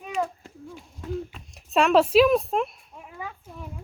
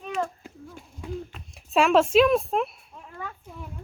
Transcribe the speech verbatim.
Sen basıyor musun? Basıyorum.